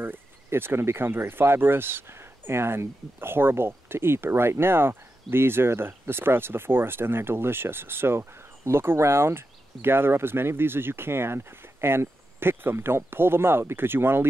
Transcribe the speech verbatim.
it's going to become very fibrous and horrible to eat. But right now, these are the, the sprouts of the forest, and they're delicious. So look around, gather up as many of these as you can, and pick them. Don't pull them out because you want to leave